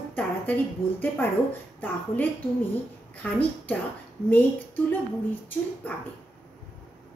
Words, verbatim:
তাড়াতাড়ি বলতে পারো তাহলে তুমি খানিকটা মেঘ তুলো বুড়ির চুল পাবে।